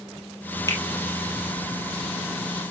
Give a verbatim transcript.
(no speech)